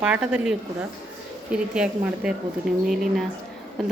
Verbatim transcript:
ಪಾಠದಲ್ಲಿಯೂ ಕೂಡ ಈ ರೀತಿಯಾಗಿ ಮಾಡ್ತಾ ಇರ್ಬೋದು. ನೀವು ಮೇಲಿನ ಒಂದು